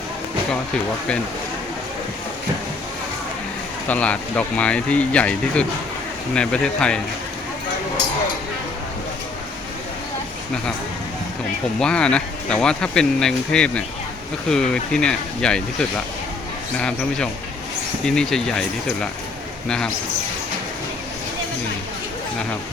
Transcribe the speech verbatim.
ก็ถือว่าเป็นตลาดดอกไม้ที่ใหญ่ที่สุดในประเทศไทยนะครับผมผมว่านะแต่ว่าถ้าเป็นในกรุงเทพเนี่ยก็คือที่เนี่ยใหญ่ที่สุดละนะครับท่านผู้ชมที่นี่จะใหญ่ที่สุดละนะครับนี่นะครับ